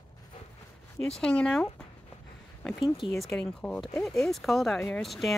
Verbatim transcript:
You just hanging out? My pinky is getting cold. It is cold out here. It's Jan.